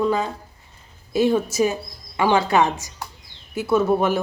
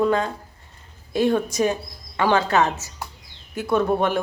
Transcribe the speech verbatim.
না, এই হচ্ছে আমার কাজ। কি করব বলো?